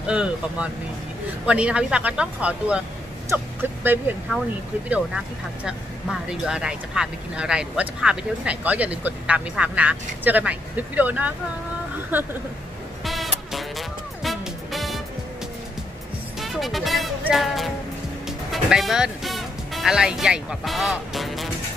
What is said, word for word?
เออประมาณนี้วันนี้นะคะพี่พักก็ต้องขอตัวจบคลิปไปเพียงเท่านี้คลิปวิดีโอหน้าพี่พักจะมารีวิวอะไรจะพาไปกินอะไรหรือว่าจะพาไปเที่ยวที่ไหนก็อย่าลืมกดติดตามพี่พักนะเจอกันใหม่คลิปวิดีโอหน้าค่ะสวยจังไบเบิลอะไรใหญ่กว่าป้อ